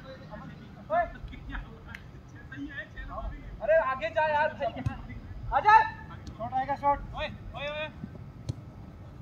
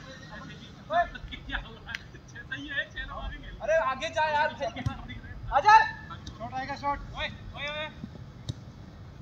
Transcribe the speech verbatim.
अरे आगे जा यार, आजा शॉट आएगा शॉट। ओए ओए ओए